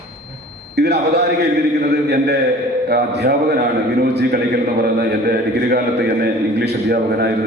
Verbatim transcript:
ഇതിന് അവതാരിക എഴുതിയിരിക്കുന്നത് എൻ്റെ അധ്യാപകനാണ്, വിനോദ് ജി കളിക്കൽ എന്ന് പറയുന്ന എൻ്റെ ഡിഗ്രി കാലത്ത് എന്നെ ഇംഗ്ലീഷ് അധ്യാപകനായിരുന്നു.